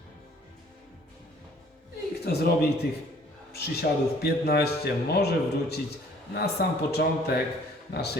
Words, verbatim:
I kto zrobi tych przysiadów piętnaście, może wrócić na sam początek naszej